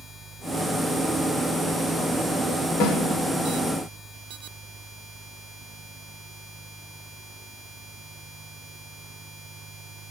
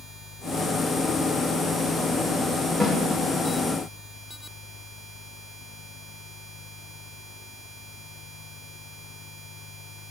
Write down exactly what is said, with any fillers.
(no speech)